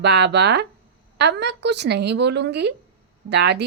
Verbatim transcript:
बाबा, अब मैं कुछ नहीं बोलूँगी। दादी